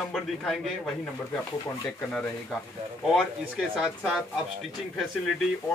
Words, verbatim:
Number दिखाएंगे वही number पे आपको कांटेक्ट करना रहेगा। और इसके साथ साथ आप स्टिचिंग फैसिलिटी और